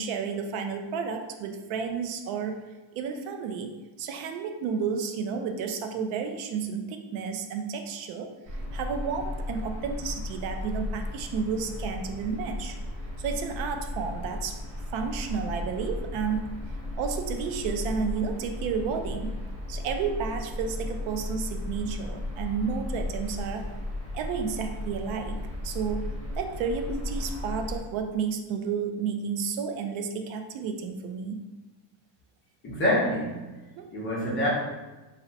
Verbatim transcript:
sharing the final product with friends or even family. So handmade noodles, you know, with their subtle variations in thickness and texture, have a warmth and authenticity that you know packaged noodles can't even match. So it's an art form that's functional, I believe, and also delicious and you know deeply rewarding. So every batch feels like a personal signature, and no two attempts are ever exactly alike. So that variability is part of what makes noodle making so endlessly captivating for me. Exactly. It was adapt